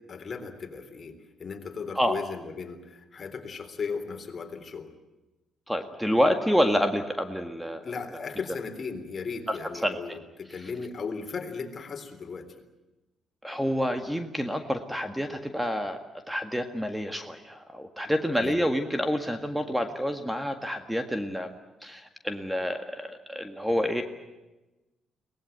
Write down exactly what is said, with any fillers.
أغلبها بتبقى في إيه؟ إن أنت تقدر توازن ما آه. بين حياتك الشخصية وفي نفس الوقت الشغل. طيب دلوقتي والّا قبل ك قبل ال لأ، آخر التأخير ده؟ سنتين يا ريت آخر يعني سنتين. لو تكلمني أو الفرق اللي أنت حاسّه دلوقتي. هو يمكن أكبر التحديات هتبقى تحديات مالية شوية، أو التحديات المالية تمام. ويمكن أول سنتين برضه بعد الجواز معاها تحديات ال ال اللي هو إيه